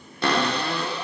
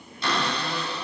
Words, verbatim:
(no speech)